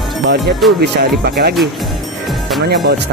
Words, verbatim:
bautnya tuh bisa dipakai lagi, namanya baut